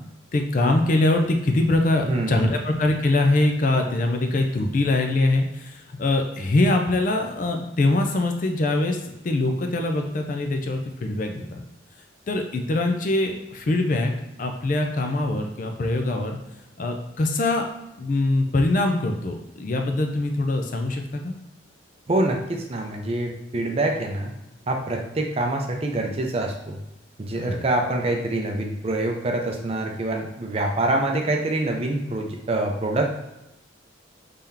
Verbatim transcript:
ते काम केल्यावर ते किती प्रकार हं, हं. चांगल्या प्रकारे केलं आहे का त्याच्यामध्ये काही त्रुटी राहिली आहे? अ, हे आपल्याला अ, तेव्हा समजते ज्यावेळेस ते लोकं त्याला बघतात आणि त्याच्यावरती फीडबॅक देतात. तर इतरांचे फीडबॅक आपल्या कामावर किंवा प्रयोगावर अ, कसा अं, परिणाम करतो याबद्दल तुम्ही थोडं सांगू शकता का? हो, नक्कीच ना. म्हणजे फीडबॅक आहे ना, हा प्रत्येक कामासाठी गरजेचा असतो. जर का आपण काहीतरी नवीन प्रयोग करत असणार किंवा व्यापारामध्ये काहीतरी नवीन प्रोजे अ, प्रॉडक्ट